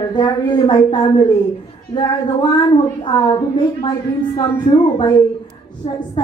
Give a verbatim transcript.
They are really my family. They are the one who uh, who make my dreams come true by